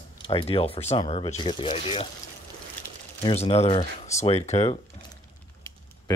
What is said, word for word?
ideal for summer, but you get the idea. Here's another suede coat.